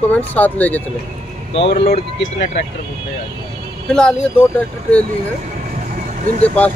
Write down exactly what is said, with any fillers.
Document साथ लेके चले। तो ओवरलोड के कितने ट्रैक्टर होते हैं आज? फिलहाल ये दो ट्रैक्टर ट्रेली है जिनके पास